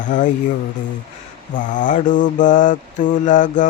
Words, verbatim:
హయుడు వాడు భక్తుల